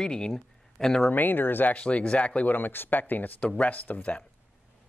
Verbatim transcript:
reading, and the remainder is actually exactly what I'm expecting. It's the rest of them.